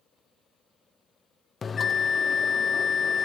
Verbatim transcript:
(no speech)